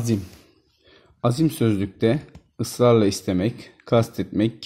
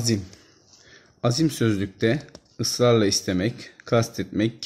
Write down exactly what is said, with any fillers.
Azim. Azim sözlükte ısrarla istemek, kastetmek,